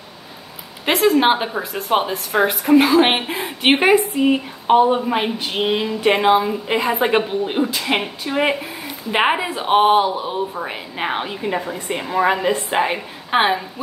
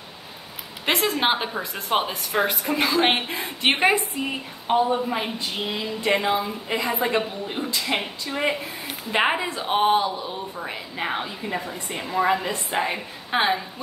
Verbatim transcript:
This is not the purse's fault, this first complaint. Do you guys see all of my jean denim? It has like a blue tint to it. That is all over it now. You can definitely see it more on this side. Um,